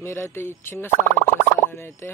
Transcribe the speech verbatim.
మీరైతే ఈ చిన్న సాయం చేస్తారని అయితే